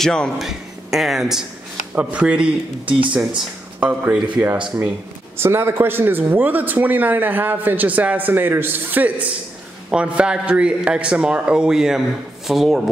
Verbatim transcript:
jump, and a pretty decent upgrade if you ask me. So now the question is, will the twenty-nine and a half inch Assassinators fit on factory X M R O E M floorboard?